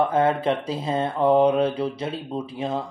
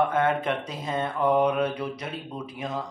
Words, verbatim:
add करते हैं और जो जड़ी बूटियाँ